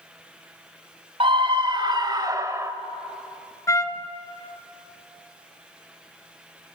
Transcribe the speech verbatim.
(no speech)